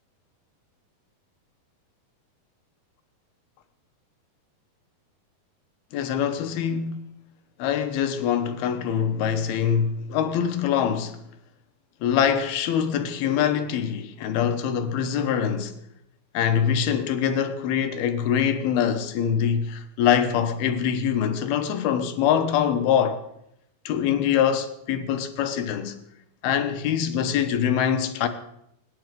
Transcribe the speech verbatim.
Yes, and also see, I just want to conclude by saying Abdul Kalam's life shows that humanity and also the perseverance and vision together create a greatness in the life of every human. And also from small town boy to India's people's president, and his message remains time.